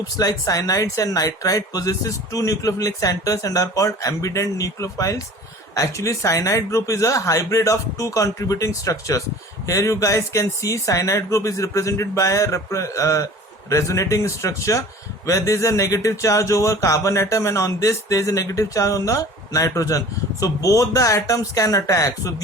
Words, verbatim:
Groups like cyanides and nitrite possesses two nucleophilic centers and are called ambident nucleophiles. Actually, cyanide group is a hybrid of two contributing structures. Here you guys can see cyanide group is represented by a repre uh, resonating structure where there is a negative charge over carbon atom, and on this there is a negative charge on the nitrogen. So both the atoms can attack. So